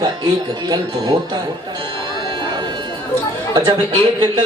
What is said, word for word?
एक कल्प होता है। जब एक